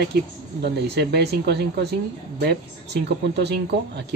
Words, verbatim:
aquí donde dice B quinientos cincuenta y cinco, B cinco punto cinco, aquí